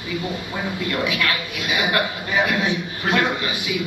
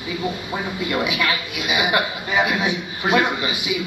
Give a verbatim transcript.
Digo, bueno, que yo venga. Bueno, sí.